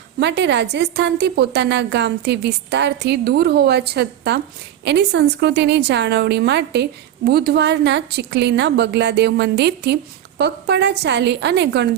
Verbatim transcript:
માટે રાજસ્થાનથી પોતાના ગામથી વિસ્તારથી દૂર હોવા છતાં એની સંસ્કૃતિની જાળવણી માટે બુધવારના ચીખલીના બગલાદેવ મંદિરથી પગપાળા ચાલી અને ગણ